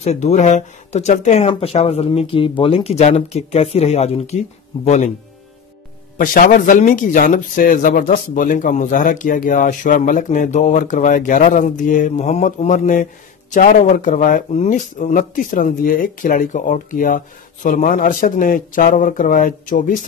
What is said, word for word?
से दूर है। तो चलते हैं हम पेशावर ज़ल्मी की बॉलिंग की जानिब की, कैसी रही आज उनकी बॉलिंग। पेशावर ज़ल्मी की जानिब से जबरदस्त बॉलिंग का मुजाहरा किया गया। शोएब मलिक ने दो ओवर करवाए, ग्यारह रन दिए। मोहम्मद उमर ने चार ओवर करवाए, उन्नीस उनतीस रन दिए, एक खिलाड़ी को आउट किया। सुलेमान अरशद ने चार ओवर करवाए, चौबीस